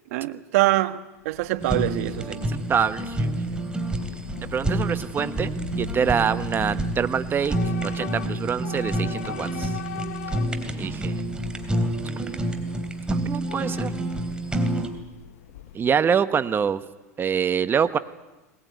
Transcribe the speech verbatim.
Eh, está, está aceptable, sí, eso sí. Aceptable, sí. Le pregunté sobre su fuente y esta era una Thermaltake ochenta plus bronce de seiscientos watts. Y dije, ¿cómo puede ser? Y ya luego cuando... Eh, luego cuando